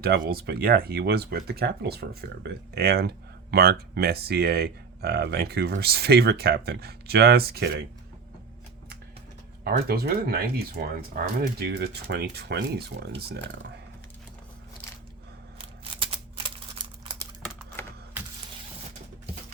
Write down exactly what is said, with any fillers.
Devils, but yeah, he was with the Capitals for a fair bit. And Mark Messier, uh, Vancouver's favorite captain. Just kidding. All right, those were the nineties ones. I'm going to do the twenty twenties ones now.